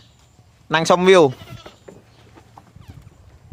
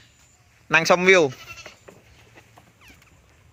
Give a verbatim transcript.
năng xong view